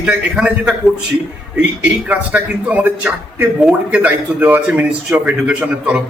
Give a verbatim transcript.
এটা এখানে যেটা করছি এই এই কাজটা কিন্তু আমাদের চারটে বোর্ডকে দায়িত্ব দেওয়া আছে মিনিস্ট্রি অফ এডুকেশনের তরফ